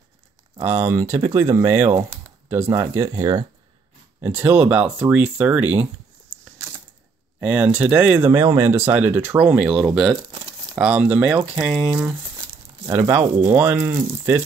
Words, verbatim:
Um, typically the mail does not get here until about three thirty. And today the mailman decided to troll me a little bit. Um, the mail came at about one fifty.